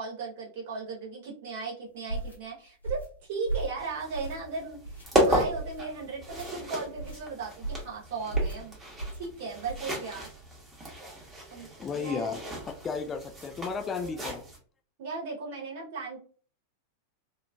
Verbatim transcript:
Call कर करके call कर करके कितने आए कितने आए कितने आए मतलब ठीक है यार आ गए ना, अगर आए होते मेरे हंड्रेड तो मैं कॉल पे भी बताती कि हाँ सौ आ गए ठीक है बस हो गया वही यार, अब क्या ही कर सकते हैं। तुम्हारा प्लान भी क्या है? यार देखो मैंने ना प्लान